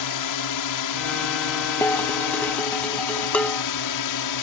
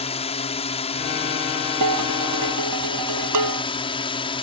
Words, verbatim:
(no speech)